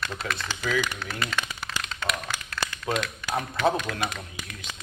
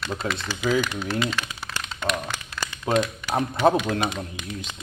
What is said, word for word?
because they're very convenient. Uh, but I'm probably not going to use